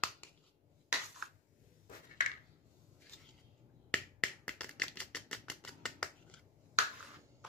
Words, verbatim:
(no speech)